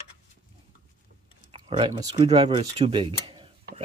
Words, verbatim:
All right, my screwdriver is too big.